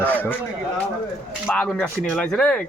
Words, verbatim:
বাগুন গাছ কিনে ফেলাইছে রে।